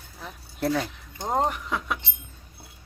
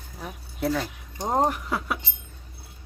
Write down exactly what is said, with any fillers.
เห็นไหมโอ้